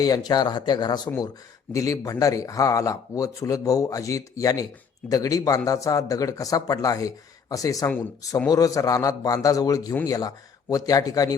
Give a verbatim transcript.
यांच्या राहत्या घरासमोर दिलीप भंडारे हा आला व चुलत भाऊ अजित याने दगडी बांधाचा दगड कसा पडला आहे असे सांगून समोरच रानात बांधाजवळ घेऊन गेला व त्या ठिकाणी